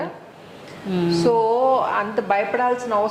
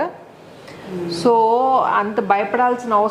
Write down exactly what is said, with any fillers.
so అంత భయపడాల్సిన అవసరం